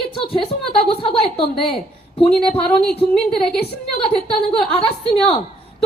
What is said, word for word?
저 죄송하다고 사과했던데 본인의 발언이 국민들에게 심려가 됐다는 걸 알았으면